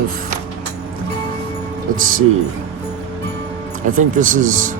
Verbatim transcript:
Let's see. I think this is